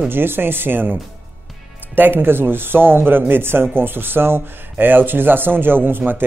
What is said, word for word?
disso eu ensino técnicas de luz e sombra, medição e construção, é, a utilização de alguns materiais